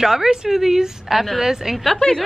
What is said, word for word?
strawberry smoothies after this, and that place